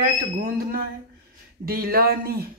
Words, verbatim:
गूंदना है, ढीला नहीं।